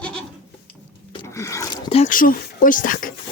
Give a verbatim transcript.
Так що ось так.